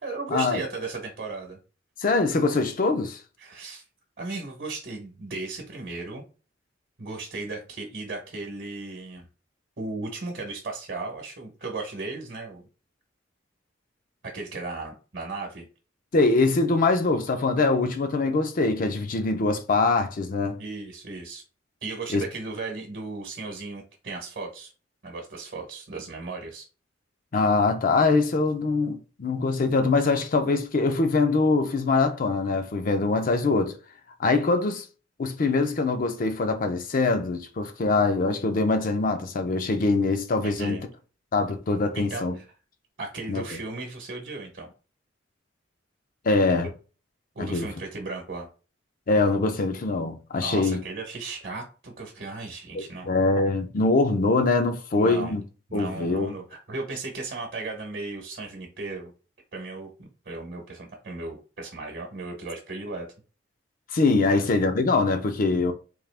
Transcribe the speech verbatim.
Eu gostei Ah, até dessa temporada. sério? Você gostou de todos? Amigo, eu gostei desse primeiro, gostei daque, e daquele. O último, que é do espacial, acho que eu gosto deles, né? O- aquele que é na, na nave. Sei, esse do mais novo, você tá falando, é, o último eu também gostei, que é dividido em duas partes, né? Isso, isso. E eu gostei Esse- daquele do velho, do senhorzinho que tem as fotos, negócio das fotos, das memórias. Ah, tá. Ah, esse eu não, não gostei tanto, mas eu acho que talvez porque eu fui vendo, fiz maratona, né? Fui vendo um atrás do outro. Aí quando os, os primeiros que eu não gostei foram aparecendo, tipo, eu fiquei, ai, eu acho que eu dei uma desanimada, sabe? Eu cheguei nesse, talvez eu não tenha Entendi. dado toda a Então, atenção. aquele do Naquele. filme você odiou, então. É, O do aquele filme filme. preto e branco lá. É, eu não gostei muito, não. Nossa, Achei, aquele eu achei chato, que eu fiquei, ai, gente, não. é, não ornou, né? Não foi, Não, não não, não, envolveu. não. Porque eu pensei que ia ser uma pegada meio San Junipero, que pra mim é o, é o meu personagem, o meu personagem, ó, meu episódio predileto. Sim, aí seria legal, né? Porque eu